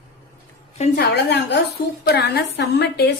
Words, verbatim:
Friends அவ்வளவுதாங்க. சூப்பரான செம்ம டேஸ்ட்